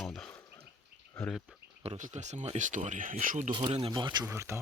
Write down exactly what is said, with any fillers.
Гриб росте. Така сама історія. Ішов до гори, не бачу, вертав.